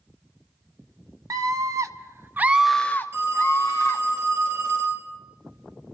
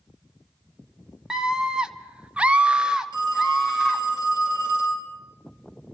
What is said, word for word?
(no speech)